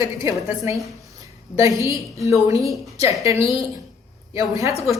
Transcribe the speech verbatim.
कधी ठेवतच नाही. दही, लोणी, चटणी एवढ्याच गोष्टी